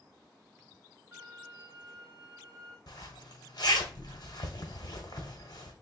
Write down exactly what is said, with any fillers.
(no speech)